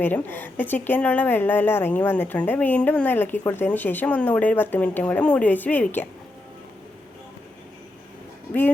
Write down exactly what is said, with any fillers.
വരും. ചിക്കനിലുള്ള വെള്ളമെല്ലാം ഇറങ്ങി വന്നിട്ടുണ്ട്. വീണ്ടും ഒന്ന് ഇളക്കി കൊടുത്തതിന് ശേഷം ഒന്നുകൂടി ഒരു പത്ത് മിനിറ്റും കൂടെ മൂടി വെച്ച് വേവിക്കാം.